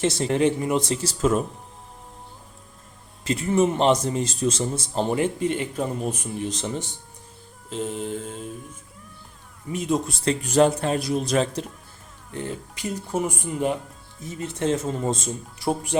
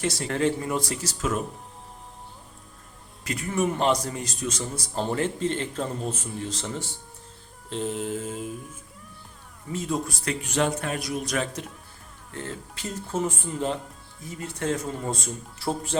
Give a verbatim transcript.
Redmi Note sekiz Pro. Premium malzeme istiyorsanız, AMOLED bir ekranım olsun diyorsanız e, Mi dokuz T güzel tercih olacaktır. E, pil konusunda iyi bir telefonum olsun, çok güzel